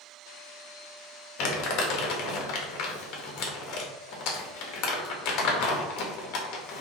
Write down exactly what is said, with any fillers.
(no speech)